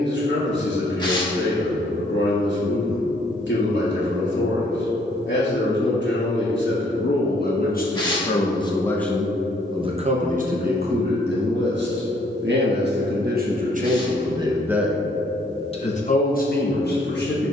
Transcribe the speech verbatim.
discrepancies appear in the data regarding this movement given by different authorities, as there is no generally accepted rule by which to determine the selection of the companies to be included in the lists, and as the conditions are changing from day to day. Its own steamers for shipping